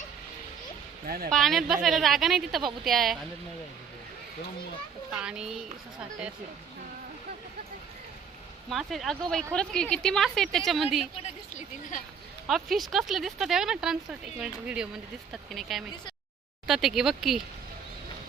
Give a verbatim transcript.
पाण्यात बसायला जागा नाही तिथं बाबू. त्या पाणी मासे. अगं बाई खरंच किती मासे आहेत त्याच्यामध्ये. फिश कसले दिसतात ना ट्रान्सपोर्ट व्हिडिओ मध्ये दिसतात की नाही काय माहिती. की बघ की